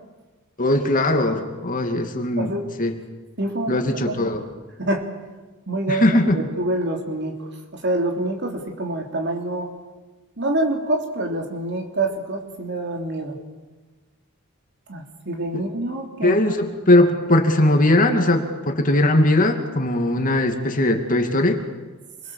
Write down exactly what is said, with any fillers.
Uy, claro, uy, es un, Entonces, sí, sí fue lo una has dicho todo. muy grande donde tuve los muñecos. O sea, los muñecos así como de tamaño, no nenucos, pero las muñecas y cosas así me daban miedo. Así de niño, ¿qué ¿Qué? O sea, más? pero porque se movieran, o sea, porque tuvieran vida, como una especie de Toy Story.